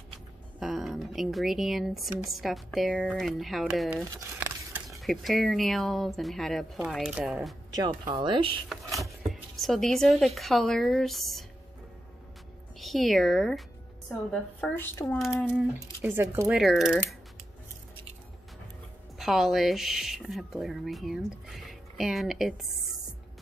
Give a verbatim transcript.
um, ingredients and stuff there, and how to prepare nails and how to apply the gel polish. So these are the colors here. So the first one is a glitter polish. I have glitter on my hand, and it's